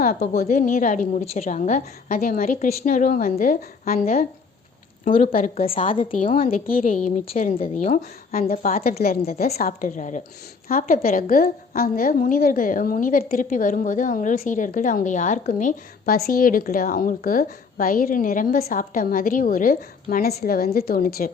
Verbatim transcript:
அப்போது நீராடி முடிச்சிடுறாங்க. அதே மாதிரி கிருஷ்ணரும் வந்து அந்த ஒரு பருக்க சாதத்தையும் அந்த கீரையை மிச்சம் இருந்ததையும் அந்த பாத்திரத்தில் இருந்ததை சாப்பிட்டுடுறாரு. சாப்பிட்ட பிறகு அந்த முனிவர்கள் முனிவர் திருப்பி வரும்போது அவங்களோட சீடர்கள் அவங்க யாருக்குமே பசியே எடுக்கல, அவங்களுக்கு வயிறு நிரம்ப சாப்பிட்ட மாதிரி ஒரு மனசில் வந்து தோணுச்சு.